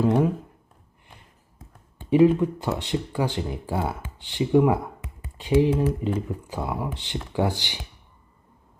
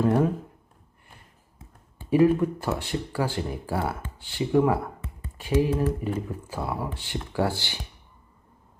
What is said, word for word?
그러면 일부터 십까지니까 시그마 K는 일부터 십까지